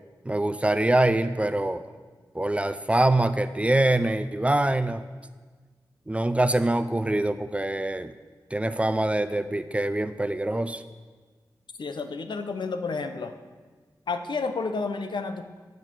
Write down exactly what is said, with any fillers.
Me gustaría ir, pero por la fama que tiene y vaina, nunca se me ha ocurrido porque tiene fama de, de pi- que es bien peligroso. Sí, exacto. Yo te recomiendo, por ejemplo, aquí en República Dominicana, tú